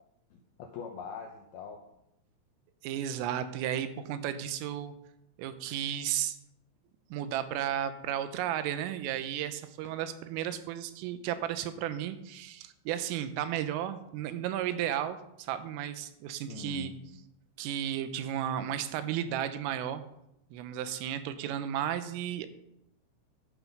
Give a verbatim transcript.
a tua base e tal. Exato. E aí, por conta disso, eu, eu quis mudar para para outra área, né? E aí, essa foi uma das primeiras coisas que, que apareceu para mim. E assim, tá melhor, ainda não é o ideal, sabe? Mas eu sinto que, Sim. que eu tive uma, uma estabilidade maior, digamos assim. Eu tô tirando mais e